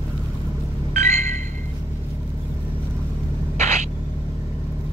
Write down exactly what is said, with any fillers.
(no speech)